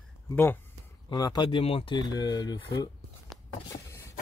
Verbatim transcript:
Bon, on n'a pas démonté le, le feu.